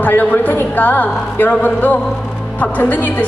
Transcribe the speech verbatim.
달려볼 테니까 여러분도 밥 든든히 드시고